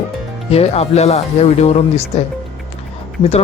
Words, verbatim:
हे आपल्याला या व्हिडिओवरून दिसतंय. मित्र